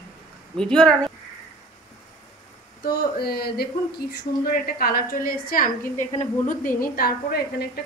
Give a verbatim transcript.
Video রানি। তো দেখুন কি সুন্দর একটা কালার চলে এসছে। আমি কিন্তু এখানে হলুদ দিইনি, তারপরে এখানে একটা